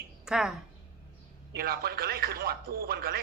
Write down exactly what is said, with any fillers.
ค่ะนี่ล่ะเพิ่นก็เลยขึ้นฮอดปู่เพิ่นก็เลย